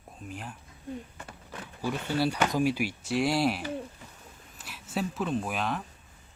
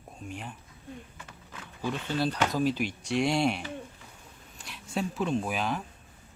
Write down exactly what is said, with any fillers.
곰이야? 응. 우르스는 다솜이도 있지? 응. 샘플은 뭐야?